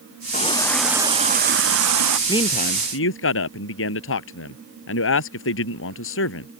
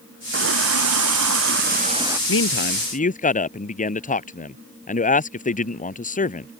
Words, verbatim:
Meantime, the youth got up and began to talk to them, and to ask if they didn't want a servant,